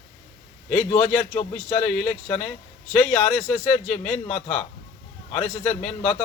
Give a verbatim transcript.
এই দু হাজার চব্বিশ সালের ইলেকশনে সেই আরএসএসের যে মেন মাথা, আরএসএসের মেন মাথা